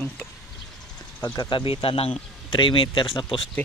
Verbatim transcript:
pagkakabitan ng three meters na poste.